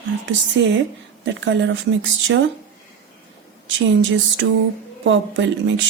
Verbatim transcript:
I have to say that color of mixture changes to purple. Make